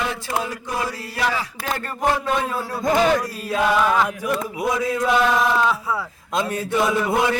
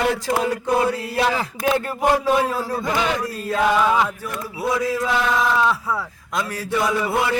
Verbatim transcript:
ছল করিয়া দেখব নয়ন ভরিয়া জল ভরিবা আমি জল ভরি